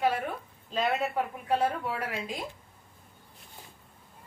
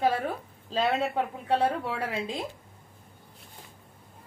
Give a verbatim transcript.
Colour lavender purple colour border అండి.